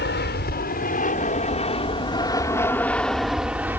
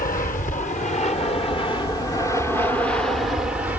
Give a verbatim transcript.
(no speech)